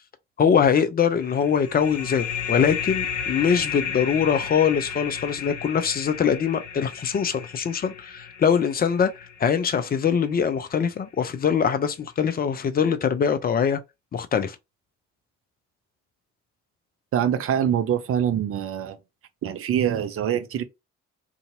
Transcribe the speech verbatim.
هو هيقدر ان هو يكون ذات، ولكن مش بالضرورة خالص خالص خالص ان هي تكون نفس الذات القديمة، خصوصا خصوصا لو الانسان ده هينشأ في ظل بيئة مختلفة، وفي ظل احداث مختلفة، وفي ظل تربية وتوعية مختلفة. انت عندك حق، الموضوع فعلا آه، يعني فيه زوايا كتير